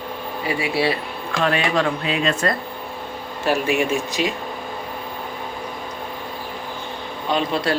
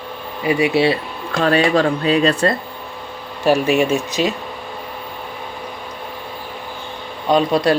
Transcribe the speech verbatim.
এদিকে কড়াই গরম হয়ে গেছে, তেল দিয়ে দিচ্ছি। অল্প তেল